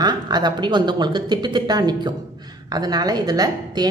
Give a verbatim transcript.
அது அப்படி வந்து உங்களுக்கு திட்டு திட்டாக நிற்கும். அதனால் இதில் தேன்